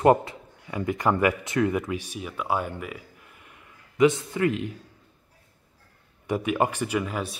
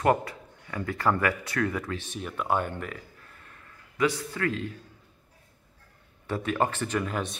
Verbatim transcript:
swapped and become that two that we see at the iron there. This three that the oxygen has